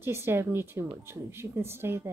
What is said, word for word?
Just have any too much loose. You can stay there.